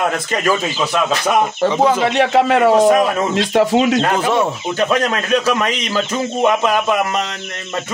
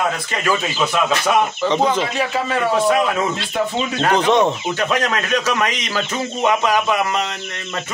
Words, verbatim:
Nasikia joto iko sawa kabisa. Hebu angalia kamera mister Fundi. Utafanya maendeleo kama hii Matungu hapa hapa Matungu